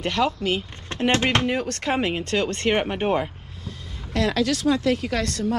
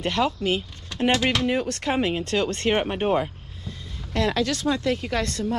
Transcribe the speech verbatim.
to help me. I never even knew it was coming until it was here at my door. And I just want to thank you guys so much.